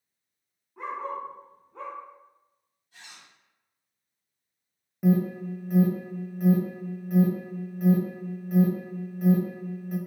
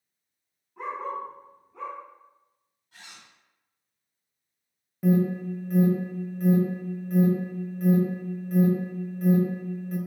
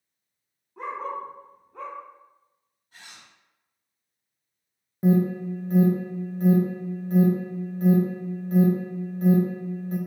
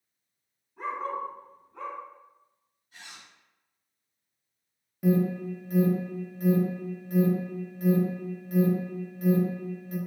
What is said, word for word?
(no speech)